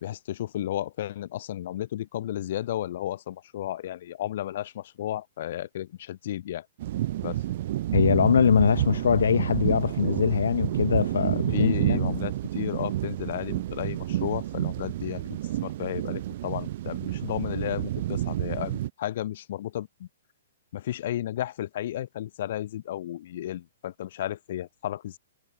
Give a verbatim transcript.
بحيث تشوف اللي هو فعلا اصلا عملته دي قابله للزياده، ولا هو اصلا مشروع يعني عمله ملهاش مشروع فكده مش هتزيد يعني. بس هي العملة اللي ملهاش مشروع دي أي حد بيعرف ينزلها يعني وكده فبتنزل في يعني. عملات كتير اه بتنزل عادي من غير اي مشروع، فالعملات دي يعني الاستثمار فيها هيبقى رخم طبعا، انت مش ضامن اللي هي ممكن تصعد، هي حاجه مش مربوطه ب... مفيش اي نجاح في الحقيقه يخلي سعرها يزيد او يقل، فانت مش عارف هي هتتحرك ازاي.